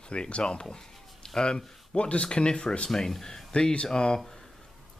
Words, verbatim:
for the example. Um, what does coniferous mean? These are